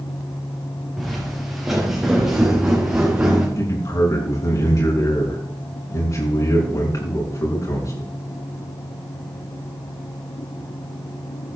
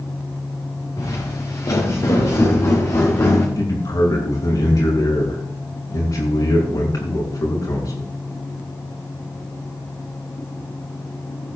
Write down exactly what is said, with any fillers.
He departed with an injured air, and Juliet went to look for the consul.